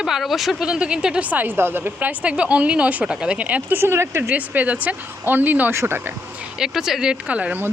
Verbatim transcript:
বারো বছর পর্যন্ত কিন্তু এটা সাইজ দেওয়া যাবে। প্রাইস থাকবে অনলি নয়শো টাকা। দেখেন এত সুন্দর একটা ড্রেস পেয়ে যাচ্ছেন অনলি নয়শো টাকায়। একটা হচ্ছে রেড কালারের মধ্যে।